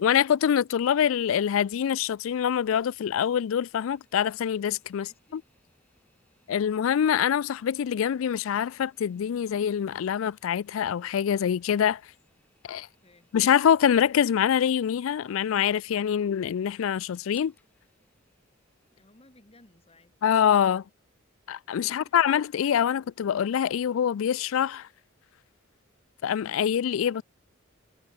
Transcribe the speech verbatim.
وانا كنت من الطلاب ال- الهادين الشاطرين اللي هم بيقعدوا في الاول دول، فاهمه؟ كنت قاعده في تاني ديسك مثلا. المهم انا وصاحبتي اللي جنبي مش عارفه بتديني زي المقلمه بتاعتها او حاجه زي كده. اوكي. مش عارفه هو كان مركز معانا ليه يوميها، مع انه عارف يعني ان إن احنا شاطرين. هما بيتجنوا ساعات. اه. مش عارفه عملت ايه او انا كنت بقول لها ايه وهو بيشرح، فقام قايل لي ايه بس.